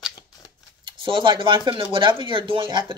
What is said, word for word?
So it's like Divine Feminine, whatever you're doing at the